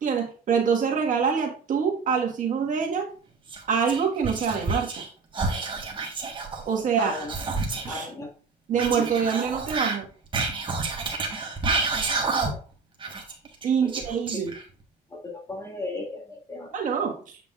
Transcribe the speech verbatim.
¿entiendes? Pero entonces regálale a tú, a los hijos de ella, algo que no sea de marca. O sea, de muerto de hambre no te van. Increíble. Ah, no.